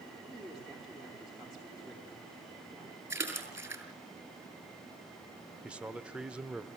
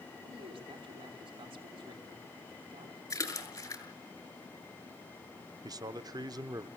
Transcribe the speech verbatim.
He saw the trees and river.